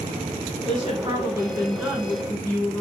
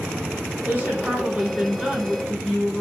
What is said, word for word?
This had probably been done with the view